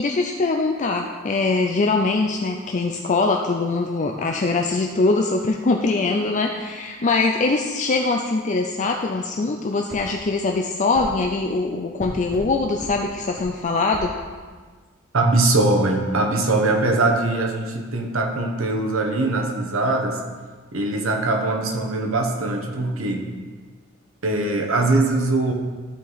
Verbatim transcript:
Deixa eu te perguntar, é, geralmente, né, porque em escola todo mundo acha graça de tudo, super compreendo, né? Mas eles chegam a se interessar pelo assunto? Você acha que eles absorvem ali o, o conteúdo, sabe o que está sendo falado? Absorvem, absorvem. Apesar de a gente tentar contê-los ali nas risadas, eles acabam absorvendo bastante. Por quê? É, às vezes o,